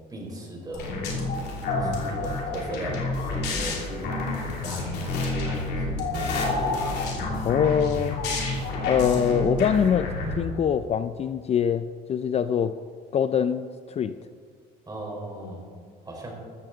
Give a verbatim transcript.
必吃的特色料理。哦，呃，我不知道你有没有听过黄金街，就是叫做 Golden Street。哦，好像。